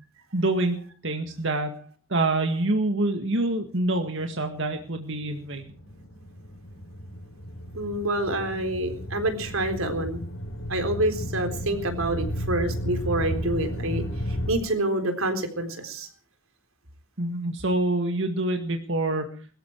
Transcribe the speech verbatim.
doing things that uh, you will you know yourself that it would be in vain. Mm, Well, I haven't tried that one. I always uh, think about it first before I do it. I need to know the consequences. Mm, so you do it before